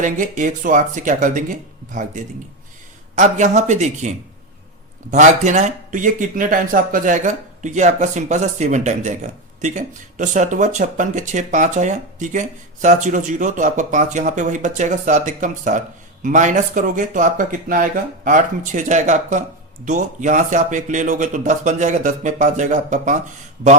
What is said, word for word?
करेंगे, एक सौ आठ से क्या कर देंगे, भाग दे देंगे। अब यहां पे देखिए भाग देना है तो ये कितने टाइम्स आपका जाएगा, तो ये आपका सिंपल सा सेवन टाइम जाएगा, ठीक है। तो सतवा छप्पन के छह पांच आया, ठीक है, सात जीरो जीरो तो आपका पांच यहाँ पे वही बच जाएगा, सात एक कम सात, माइनस करोगे तो आपका कितना आएगा, आठ में छह जाएगा आपका दो, यहां से आप एक ले लोगे तो दस बन जाएगा, दस में पांच जाएगा आपका पांच,